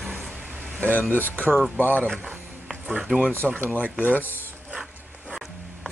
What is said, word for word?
And this curved bottom for doing something like this